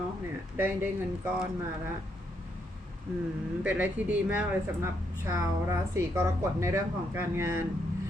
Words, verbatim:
เนี่ยได้ได้เงินก้อนมาแล้วอืมเป็นอะไรที่ดีมากเลยสำหรับชาวราศีกรกฎในเรื่องของการงาน